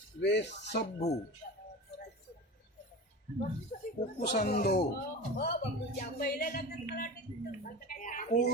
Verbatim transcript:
वेशभु कुकुसंदो